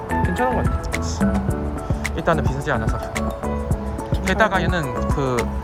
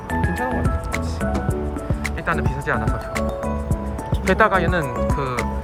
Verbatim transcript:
괜찮은 것 같아. 일단은 비싸지 않아서 좋고, 게다가 얘는 그